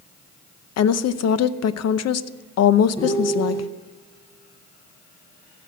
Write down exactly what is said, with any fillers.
Annesley thought it, by contrast, almost businesslike.